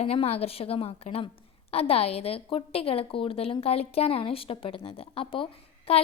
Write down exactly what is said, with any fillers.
പഠനം ആകർഷകമാക്കണം. അതായത് കുട്ടികൾ കൂടുതലും കളിക്കാനാണ് ഇഷ്ടപ്പെടുന്നത്. അപ്പോൾ